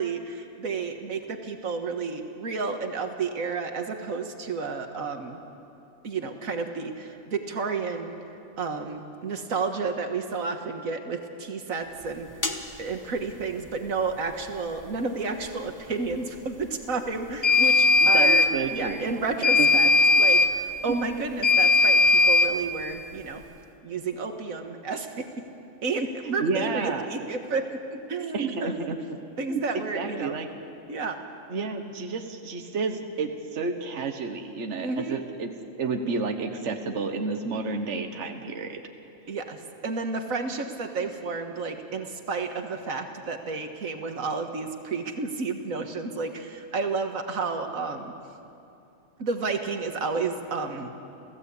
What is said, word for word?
they make the people really real and of the era, as opposed to a, um, you know, kind of the Victorian um, nostalgia that we so often get with tea sets and, and pretty things, but no actual, none of the actual opinions from the time, which are, yeah, in retrospect, like, oh my goodness, that's right, people really were, you know, using opium as a yeah. things that exactly, were, you know, like, yeah. Yeah, she just, she says it so casually, you know, mm-hmm. as if it's it would be, like, acceptable in this modern day time period. Yes, and then the friendships that they formed, like, in spite of the fact that they came with all of these preconceived notions. Like, I love how um, the Viking is always... Um,